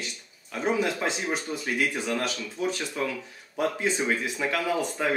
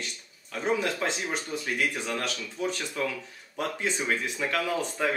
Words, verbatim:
Огромное спасибо, что следите за нашим творчеством. Подписывайтесь на канал, ставьте